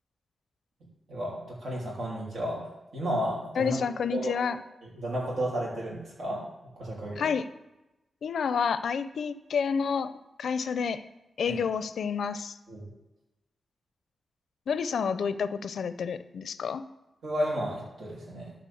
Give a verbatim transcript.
では、とかりんさん、こんにちは。今はどんなこのりさん、こんとを、にちは。どんなことをされてるんですか？ご職業。はい。今は アイティー 系の会社で営はい。業をしています。うんのりさんはどういったことされてるんですか？僕は今、えっとですね、